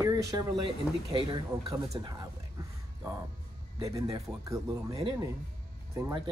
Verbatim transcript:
Superior Chevrolet Indicator on Covington Highway. Um, they've been there for a good little minute and seem like they